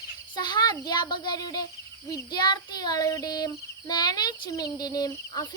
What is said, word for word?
സഹ അധ്യാപകരുടെ വിദ്യാർത്ഥികളുടെയും മാനേജ്മെൻറ്റിനെയും